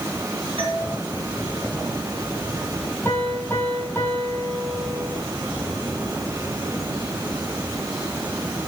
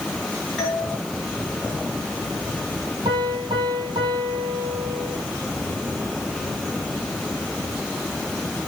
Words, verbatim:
(no speech)